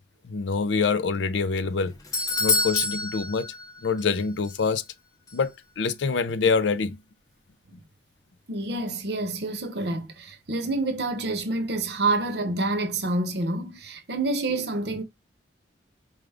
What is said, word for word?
No, we are already available. Not questioning too much, not judging too fast, but listening when they are ready. Yes, yes, you're so correct. Listening without judgment is harder than it sounds, you know. When they share something